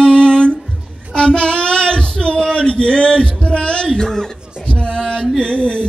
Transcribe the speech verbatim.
amaso orquestra yo sale